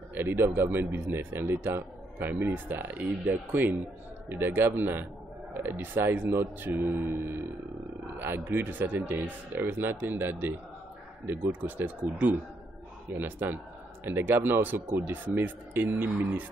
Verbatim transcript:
a leader of government business and later prime minister. If the Queen, if the governor uh, decides not to agree to certain things, there is nothing that the, the Gold Coasters could do. You understand? And the governor also could dismiss any minister